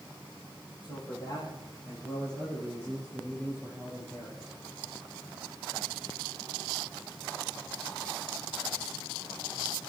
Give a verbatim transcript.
So for that, as well as other reasons, the meetings were held in Paris.